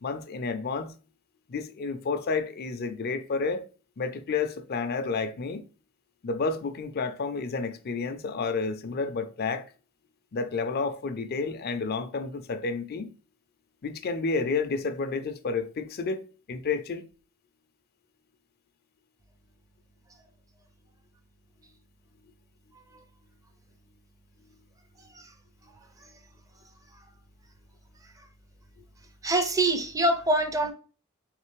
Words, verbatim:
months in advance. This in foresight is great for a meticulous planner like me. The bus booking platform is an experience or uh, similar but lack that level of detail and long-term certainty, which can be a real disadvantage for a fixed interest. I see your point on